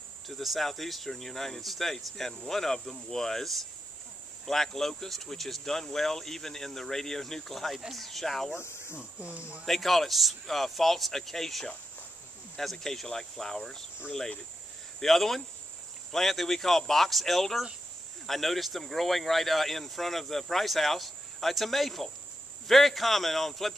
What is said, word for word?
to the southeastern United States, and one of them was black locust, which has done well even in the radionuclide shower. They call it uh, false acacia. It has acacia-like flowers, related. The other one, plant that we call box elder. I noticed them growing right uh, in front of the Price House. Uh, it's a maple. Very common on flip